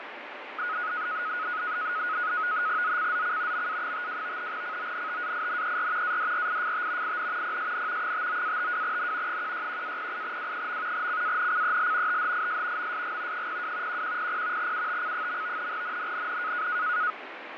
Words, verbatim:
(no speech)